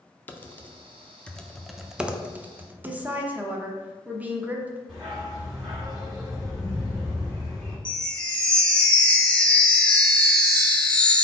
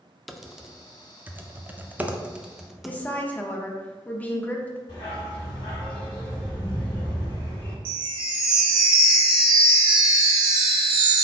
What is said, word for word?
His sides, however, were being gripped.